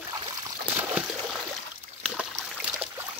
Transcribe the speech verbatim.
(no speech)